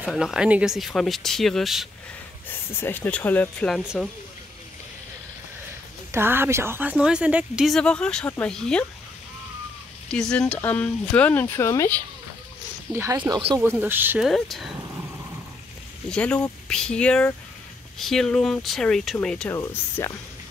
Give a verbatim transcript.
Noch einiges. Ich freue mich tierisch. Das ist echt eine tolle Pflanze. Da habe ich auch was Neues entdeckt diese Woche. Schaut mal hier. Die sind ähm, birnenförmig. Und die heißen auch so, wo ist denn das Schild? Yellow Pear Heirloom Cherry Tomatoes. Ja.